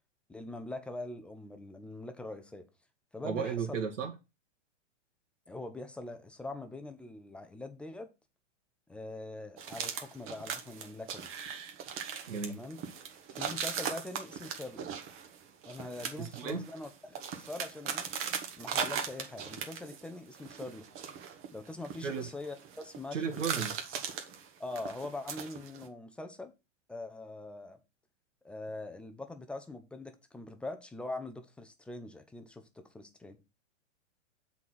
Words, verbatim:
للمملكة بقى الأم، المملكة الرئيسية. فبقى قبائل وكده بيحصل صح؟ هو بيحصل صراع ما بين العائلات ديت آه على الحكم بقى، على حكم المملكة دي. جميل. تمام. في مسلسل بقى تاني اسمه شيرلوك. انا جيم اوف اسمه ثرونز ايه؟ ده انا باختصار عشان ايه ما حرقش اي حاجة. المسلسل التاني اسمه شيرلوك، لو تسمع فيه شيرلوك شخصية اسمها شيرلوك شيرلوك هولمز. اه هو بقى عاملين منه مسلسل. آه آه البطل بتاعه اسمه بندكت كامبرباتش، اللي هو عامل دكتور سترينج. اكيد انت شفت دكتور سترينج.